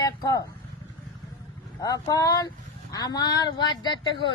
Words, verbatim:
এখন এখন আমার বাদ যাচ্ছে